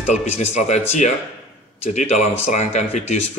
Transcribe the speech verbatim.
digital business strategy ya. Jadi dalam serangkaian video sebelumnya